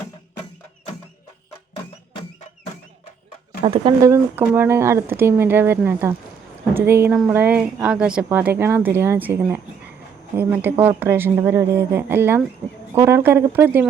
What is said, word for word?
അത് കണ്ടത് നിൽക്കുമ്പോഴാണ് അടുത്ത ടീമിൻ്റെ വരുന്നത് കേട്ടോ. അത് ഈ നമ്മുടെ ആകാശപാതയൊക്കെയാണ് അതിൽ കാണിച്ചിരിക്കുന്നത്. ഈ മറ്റേ കോർപ്പറേഷൻ്റെ പരിപാടിയൊക്കെ എല്ലാം കുറേ ആൾക്കാർക്ക് പ്രതിമ